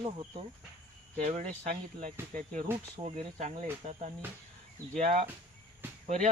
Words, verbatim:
होतो त्यावेळेस सांगितलं की त्याचे रूट्स वगैरे चांगले येतात आणि ज्या पर्या